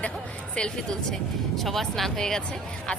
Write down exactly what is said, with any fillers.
দেখো সেলফি তুলছে, সবার স্নান হয়ে গেছে।